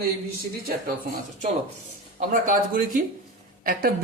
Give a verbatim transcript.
ABCD চারটে option আছে। চলো আমরা কাজ করি কি, একটা